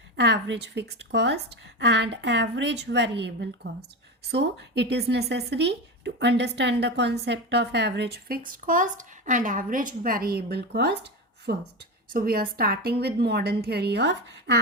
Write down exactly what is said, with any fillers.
average fixed cost and average variable cost. So it is necessary to understand the concept of average fixed cost and average variable cost first. So we are starting with modern theory of